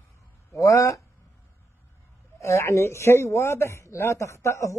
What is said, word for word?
و يعني شيء واضح لا تخطئه